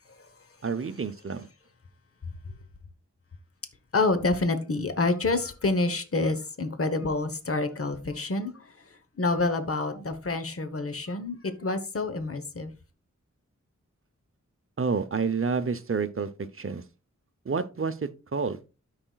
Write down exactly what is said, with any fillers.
A reading slump. Oh, definitely. I just finished this incredible historical fiction novel about the French Revolution. It was so immersive. Oh, I love historical fictions. What was it called?